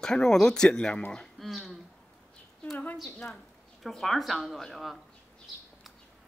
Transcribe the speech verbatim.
看着我都紧了嘛。嗯，那很紧张。这花香多了啊。